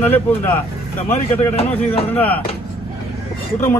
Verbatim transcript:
போதுண்டா இந்த மாதிரி கட்ட கட்ட என்ன வச்சுருக்காங்கன்னா குற்றம்